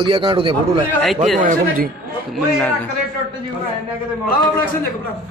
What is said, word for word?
ਵਧੀਆ ਘਾਟ ਹੁੰਦੀਆਂ ਫੋਟੋ ਲੈ। ਇੱਥੇ ਸਮਝੀ